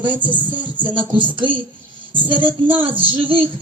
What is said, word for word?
Рветься серце на куски, серед нас живих